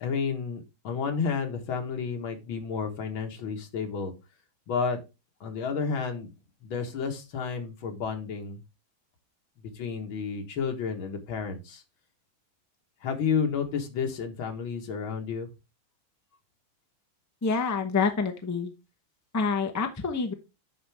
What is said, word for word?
I mean, on one hand, the family might be more financially stable, but on the other hand, there's less time for bonding between the children and the parents. Have you noticed this in families around you? Yeah, definitely. I actually do.